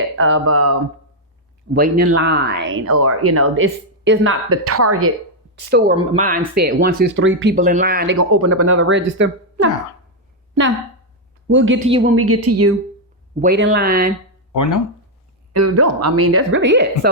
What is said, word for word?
of uh, waiting in line, or, you know, it's, it's not the Target store mindset. Once there's three people in line, they're going to open up another register. No, no, no. We'll get to you when we get to you. Wait in line. Or no. No, I mean, that's really it. So